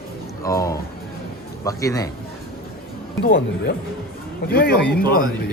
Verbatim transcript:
어 맞긴 해. 인도 왔는데요? 태희 형 인도 왔는데.